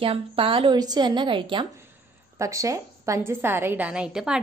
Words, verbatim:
പാലൊഴിച്ച് തന്നെ കഴിക്കാം, പക്ഷേ പഞ്ചസാര ഇടാനായിട്ട് പാടില്ല.